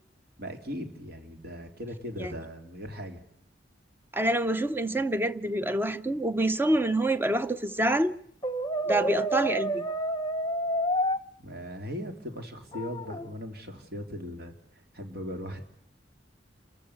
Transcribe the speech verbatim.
ما اكيد يعني ده كده كده يعني ده من غير حاجه. انا لما بشوف انسان بجد بيبقى لوحده وبيصمم ان هو يبقى لوحده في الزعل، ده بيقطع لي قلبي. ما هي بتبقى شخصيات بقى، وانا مش شخصيات اللي احب ابقى لوحدي.